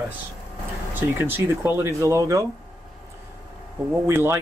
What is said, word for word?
So you can see the quality of the logo. But what we like